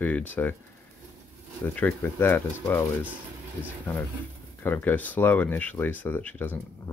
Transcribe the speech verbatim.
food. So the trick with that as well is is kind of kind of go slow initially so that she doesn't